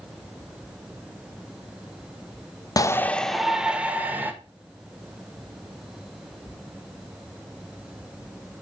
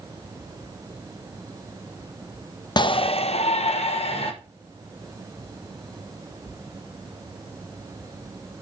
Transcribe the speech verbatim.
(no speech)